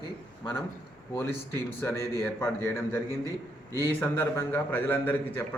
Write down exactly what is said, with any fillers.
మనం police teams అనేది ఏర్పాటు చేయడం జరిగింది. ఈ సందర్భంగా ప్రజలందరికీ చెప్పడం